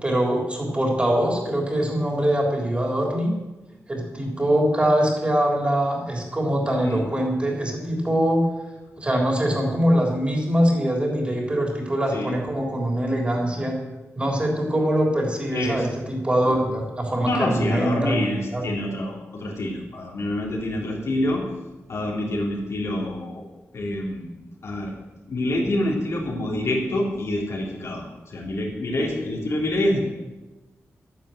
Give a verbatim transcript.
pero su portavoz, creo que es un hombre de apellido Adorni, el tipo cada vez que habla es como tan elocuente, ese tipo, o sea, no sé, son como las mismas ideas de Milei, pero el tipo las sí. pone como con una elegancia, no sé tú cómo lo percibes es, a este tipo Adorni, la forma no, que... Sí, Adorni es, tiene otro, otro estilo, Adorni obviamente tiene otro estilo, Adorni tiene un estilo, eh, a ver, Milei tiene un estilo como directo y descalificado. O sea, Milei, Milei, el estilo de Milei es